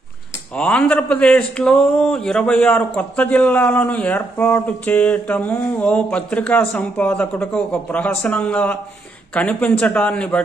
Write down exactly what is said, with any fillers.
ఆంధ్రప్రదేశ్లో ఇరవై ఆరు కొత్త జిల్లాలను ఏర్పాటు చేయటము ఓ పత్రికా సంపాదకుడికి ఒక ప్రహసనంగా కనిపించటాన్ని బట్టి